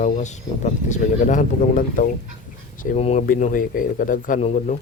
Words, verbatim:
Awas, mag-practice ba nyo. Ganahan po kang lantaw sa imong mga binuhi. Kaya kadaghan, mga no?